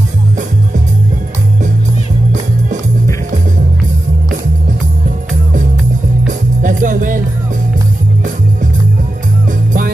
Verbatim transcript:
Let's go, man.